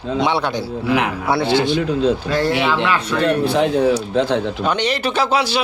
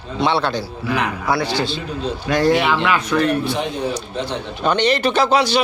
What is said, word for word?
মাল কাটেন না মানে এইটুকা